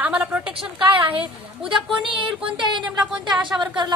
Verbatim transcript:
आम्हाला प्रोटेक्शन काय आहे? उद्या कोणी येईल, कोणत्या एएनएमला, कोणत्या आशा वर्करला